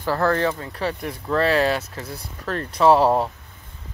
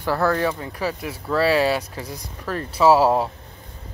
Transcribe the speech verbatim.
So hurry up and cut this grass because it's pretty tall.